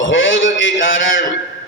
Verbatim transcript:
भोग के कारण